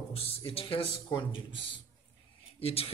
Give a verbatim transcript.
It has condyles. It